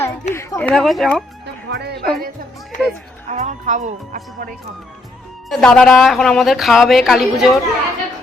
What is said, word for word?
দাদারা এখন আমাদের খাওয়াবে কালী পুজোর।